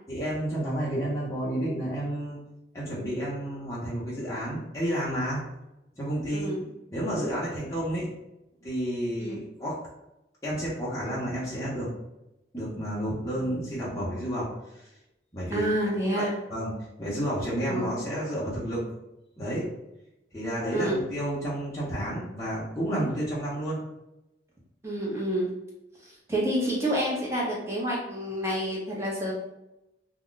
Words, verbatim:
Thì em trong tháng này thì em đang có ý định là em em chuẩn bị em hoàn thành một cái dự án. Em đi làm mà trong công ty. Ừ. Nếu mà dự án này thành công ấy thì Ừ. có em sẽ có khả năng là em sẽ được được là nộp đơn xin học bổng để du học. Bởi vì À thế vậy à. vâng, về du học trường em nó Ờ. sẽ dựa vào thực lực. Đấy, thì là đấy là mục Ừ. tiêu trong trong tháng và cũng là mục tiêu trong năm luôn. Ừ. Ừ. Thế thì chị chúc em sẽ đạt được kế hoạch này thật là sớm.